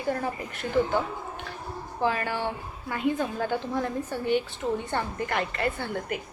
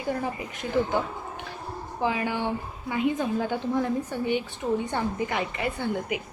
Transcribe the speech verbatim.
करणं अपेक्षित होतं, पण नाही जमलं. आता तुम्हाला मी सगळी एक स्टोरी सांगते काय काय झालं ते.